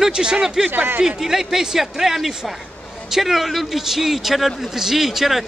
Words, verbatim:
Non ci sono più i partiti, lei pensi a tre anni fa, c'era l'U D C, c'era il P S I, c'era